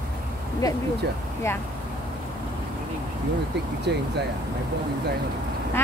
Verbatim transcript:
Get picture? Yeah. You want to take picture inside? Ah? My phone inside.